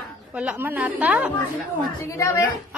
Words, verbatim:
Wala man ata. Sige daw eh.